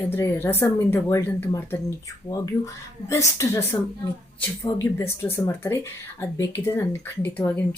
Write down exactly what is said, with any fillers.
ಅಂದರೆ rasam in the world ಅಂತ ಮಾಡ್ತಾರೆ. ನಿಜವಾಗಿಯೂ ಬೆಸ್ಟ್ ರಸಮ್, ನಿಜವಾಗಿಯೂ ಬೆಸ್ಟ್ ರಸಮ್ ಮಾಡ್ತಾರೆ. ಅದು ಬೇಕಿದ್ರೆ ನಾನು ಖಂಡಿತವಾಗಿ ನಿಮ್ಮ